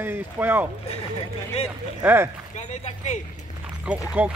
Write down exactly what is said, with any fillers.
Em espanhol. É. Caneta aqui. Co, co,